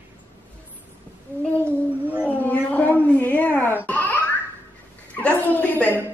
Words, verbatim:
Hier, komm her. Das zufrieden.